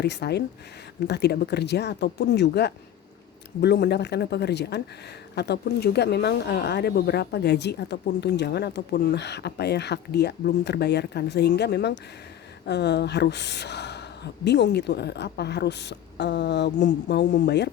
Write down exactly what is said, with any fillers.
resign, entah tidak bekerja ataupun juga belum mendapatkan pekerjaan, ataupun juga memang uh, ada beberapa gaji ataupun tunjangan ataupun apa ya hak dia belum terbayarkan, sehingga memang uh, harus bingung gitu, apa harus uh, mem- mau membayar